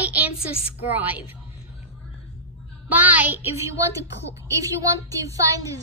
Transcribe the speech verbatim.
and subscribe. Bye. If you want to, if you want to find the